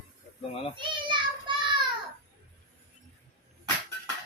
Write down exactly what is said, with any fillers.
Tatlong ano.